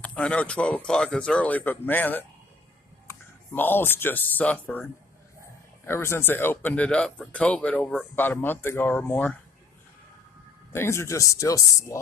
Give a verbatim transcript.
I know twelve o'clock is early, but man, it, malls just suffered. Ever since they opened it up for COVID over about a month ago or more, things are just still slow.